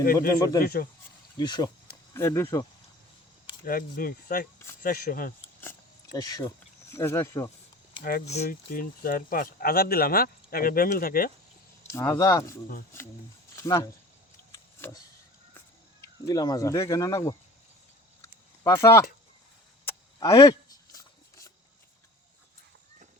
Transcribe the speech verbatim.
দুশো দুশো দুশো এক দুই চারশো হ্যাঁ চারশো চারশো এক দুই তিন চার পাঁচ হাজার দিলাম হ্যাঁ একে বেমিল থাকে হাজার না দিলাম হাজার দে কেন নাকবো পাশা আহিস